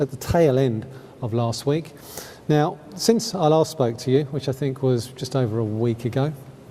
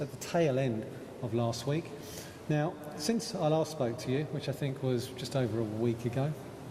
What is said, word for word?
at the tail end of last week. Now, since I last spoke to you, which I think was just over a week ago,